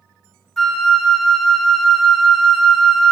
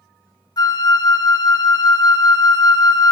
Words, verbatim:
(no speech)